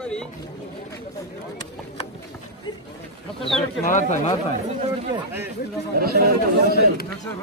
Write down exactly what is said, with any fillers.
Martay, Martay.